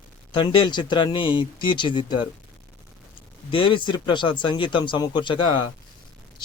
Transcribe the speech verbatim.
తండేల్ చిత్రాన్ని తీర్చిదిద్దారు. దేవిశ్రీ ప్రసాద్ సంగీతం సమకూర్చగా